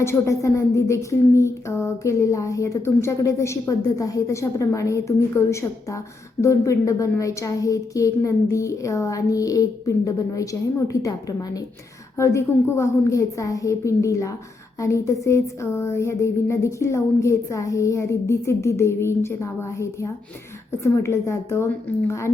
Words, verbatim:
छोटासा नंदी देखील मी केलेला आहे. आता तुमच्याकडे जशी पद्धत आहे तशाप्रमाणे तुम्ही करू शकता. दोन पिंड बनवायचे आहेत की एक नंदी आणि एक पिंड बनवायची आहे मोठी, त्याप्रमाणे हळदी कुंकू वाहून घ्यायचं आहे पिंडीला आणि तसेच ह्या देवींना देखील लावून घ्यायचं आहे. ह्या रिद्धी सिद्धी देवींचे नावं आहेत ह्या, असं म्हटलं जातं. आणि